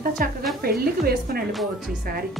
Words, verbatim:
చక్కగా పెళ్ళికి వేసుకుని వెళ్ళిపోవచ్చు ఈ సారీ.